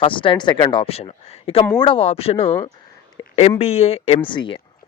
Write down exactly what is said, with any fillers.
First and second option. ఇక మూడవ option MBA MCA.